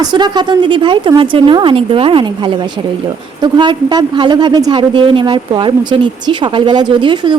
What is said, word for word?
Ashura Khatun দিদি ভাই তোমার জন্য অনেক দোয়ার অনেক ভালোবাসা রইল। তো ঘরটা ভালোভাবে ঝাড়ু দিয়ে নেওয়ার পর মুছে নিচ্ছি। সকালবেলা যদিও শুধু